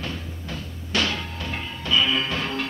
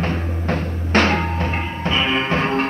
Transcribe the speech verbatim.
(no speech)